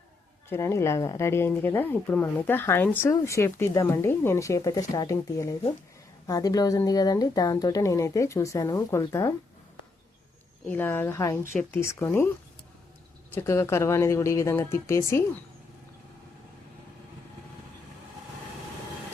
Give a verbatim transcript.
చూడండి ఇలాగా రెడీ అయింది కదా. ఇప్పుడు మనమైతే హ్యాండ్స్ షేప్ తీద్దామండి. నేను షేప్ అయితే స్టార్టింగ్ తీయలేదు, ఆది బ్లౌజ్ ఉంది కదండి దాంతో నేనైతే చూశాను కొలత. ఇలాగ హ్యాండ్ షేప్ తీసుకొని చక్కగా కర్వ్ అనేది కూడా ఈ విధంగా తిప్పేసి